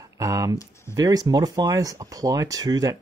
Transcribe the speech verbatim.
Um, various modifiers apply to that